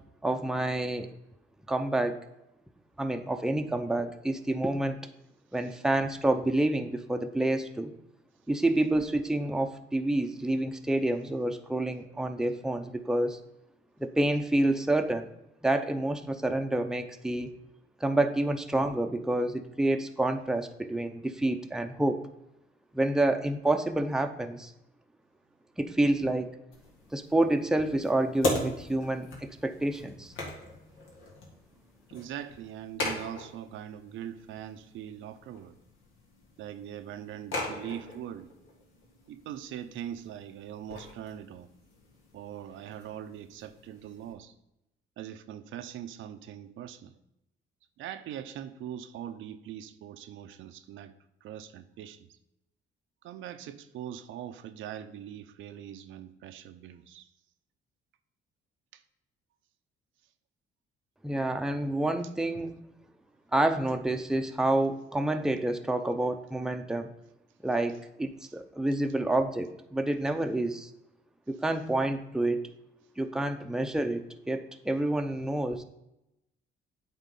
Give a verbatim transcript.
of my comeback, I mean, of any comeback, is the moment when fans stop believing before the players do. You see people switching off T Vs, leaving stadiums, or scrolling on their phones because the pain feels certain. That emotional surrender makes the comeback even stronger because it creates contrast between defeat and hope. When the impossible happens, it feels like the sport itself is arguing with human expectations. Exactly, and there's also a kind of guilt fans feel afterward, like they abandoned the belief world. People say things like, I almost turned it off, or I had already accepted the loss, as if confessing something personal. That reaction proves how deeply sports emotions connect to trust and patience. Comebacks expose how fragile belief really is when pressure builds. Yeah, and one thing I've noticed is how commentators talk about momentum like it's a visible object, but it never is. You can't point to it, you can't measure it, yet everyone knows